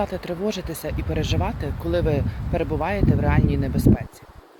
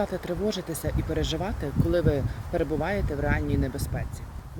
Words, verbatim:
Тривожитися і переживати, коли ви перебуваєте в реальній небезпеці.